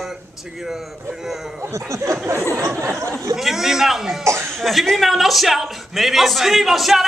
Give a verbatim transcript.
To get up, you know. Give me a mountain. Give me a mountain, I'll shout. Maybe I'll scream, I... I'll shout.